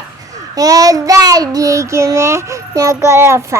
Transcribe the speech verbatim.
എന്തായിരിക്കുന്നത് ഞങ്ങളെ